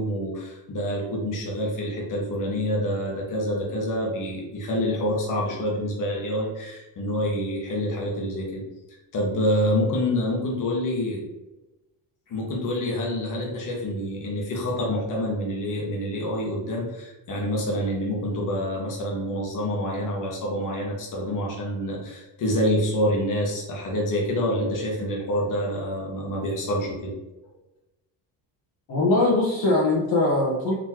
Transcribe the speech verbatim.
ده الكود مش شغال في الحتة الفلانية، ده ده كذا، ده كذا، بي بيخلّي الحوار صعب شوية بالنسبة للAI إن هو يحل الحاجات اللي زي كده. طب آه، ممكن ممكن تقول لي ممكن تقول لي هل هل انت شايف ان ان في خطر محتمل من ال من الاي اي قدام؟ يعني مثلا ان ممكن تبقى مثلا منظمه معينه او عصابه معينه تستخدمه عشان تزيف صور الناس، حاجات زي كده، ولا انت شايف ان الحوار ده لا ما, ما بيحصلش وكده؟ والله بص، يعني انت طول